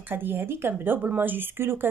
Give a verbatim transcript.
القضيه هذه كنبداو بالماجيسكول